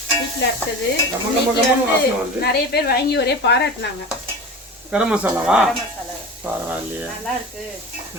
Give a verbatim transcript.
வீட்டில் அரைச்சது நிறைய பேர் வாங்கி ஒரே பாராட்டினாங்க. கரம் மசாலாவா? கரம் மசாலா பரவாயில்லையே, நல்லா இருக்கு.